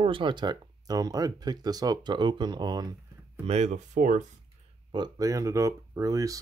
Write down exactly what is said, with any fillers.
Coors High-Tech. Um, I had picked this up to open on May the fourth, but they ended up releasing